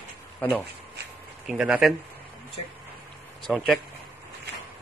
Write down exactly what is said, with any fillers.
Ano? Pakinggan natin. Sound check. Sound check.